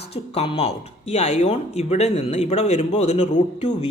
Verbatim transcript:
To come out. ഈ ion ഇവിടെ നിന്ന് ഇവിടെ വരുമ്പോൾ അതിന് റൂട്ട് ടു വി